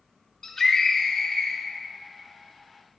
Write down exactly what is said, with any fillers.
(no speech)